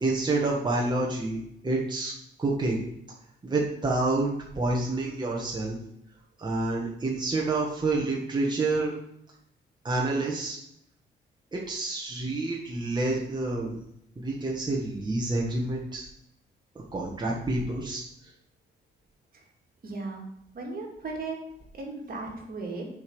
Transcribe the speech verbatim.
Instead of biology, it's cooking without poisoning yourself. And instead of uh, literature analysis, it's read le- uh, we can say lease agreement, uh, contract papers. Yeah, when you put it in that way,